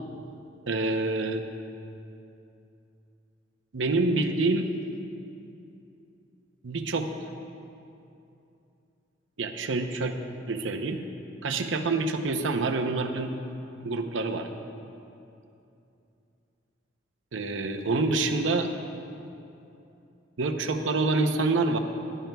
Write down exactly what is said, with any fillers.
Ee, benim bildiğim birçok, ya şöyle, şöyle söyleyeyim. Kaşık yapan birçok insan var ve bunların grupları var. Ee, onun dışında workshopları olan insanlar var.